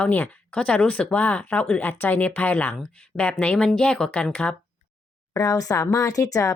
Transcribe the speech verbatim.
เราเนี่ยก็จะรู้สึกว่าเราอึดอัดใจในภายหลังแบบไหนมันแย่กว่ากันครับเราสามารถที่จะ